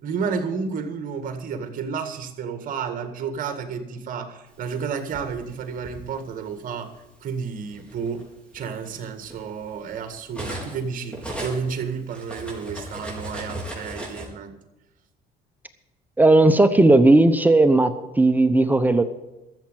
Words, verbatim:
rimane comunque lui l'uomo partita perché l'assist te lo fa, la giocata che ti fa, la giocata chiave che ti fa arrivare in porta te lo fa, quindi boh, cioè nel senso è assurdo. Tu che dici, devo vincere il pallone d'oro quest'anno e altre illuminanti. Eh, non so chi lo vince, ma ti dico che lo